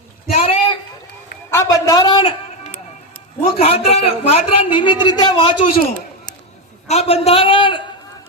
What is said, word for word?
ત્યારે આ બંધારણ હું ખાતર માત્ર નિયમિત રીતે વાંચું છું. આ બંધારણ